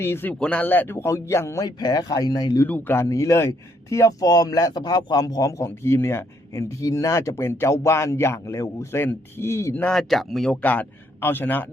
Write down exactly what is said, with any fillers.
สี่สิบกว่านัดและที่พวกเขายังไม่แพ้ใครในฤดูกาลนี้เลยเทียบฟอร์มและสภาพความพร้อมของทีมเนี่ยเห็นทีมน่าจะเป็นเจ้าบ้านอย่างเลเวอร์คูเซ่นที่น่าจะมีโอกาสเอาชนะ